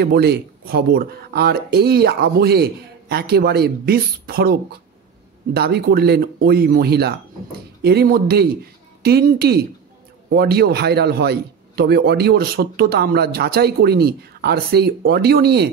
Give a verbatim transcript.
বলে খবর। আর এই আবহে একেবারে বিস্ফোরক দাবি করলেন ওই মহিলা। এরই মধ্যেই তিনটি অডিও ভাইরাল হয়, তবে অডিওর সত্যতা আমরা যাচাই করিনি। আর সেই অডিও নিয়ে